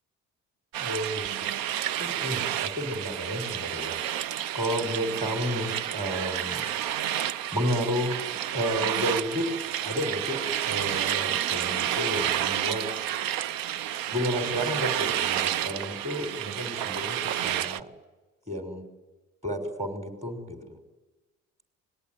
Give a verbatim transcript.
Tapi berbahaya sebenarnya. Kalau menurut kamu eh, mengaruh eh, itu ada nggak sih eh, itu yang membuat bunga sekarang itu sekarang itu mungkin disambung yang platform gitu gitu.